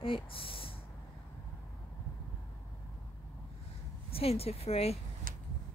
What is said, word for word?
It's ten to three.